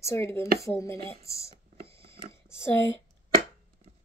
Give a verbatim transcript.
It's already been four minutes. So